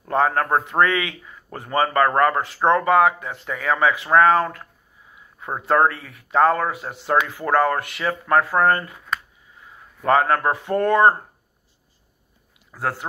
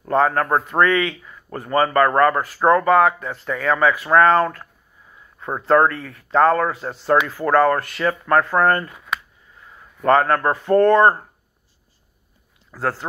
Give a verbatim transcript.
Lot number three was won by Robert Strobach. That's the Amex round for thirty dollars. That's thirty-four dollars shipped, my friend. Lot number four, the three.